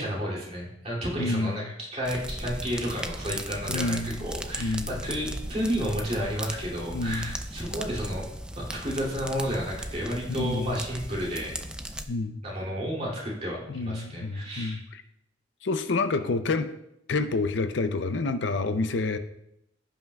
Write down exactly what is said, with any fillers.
そうですね。あの特にそのなんか機械機関系とかのそういったのではなくこう、うんまあ、ツービー ももちろんありますけど、うん、そこまでその、まあ、複雑なものではなくて割とまあシンプルでなものをまあ作ってはいますね。うんうんうん、そうするとなんかこう店、店舗を開きたいとかね、なんかお店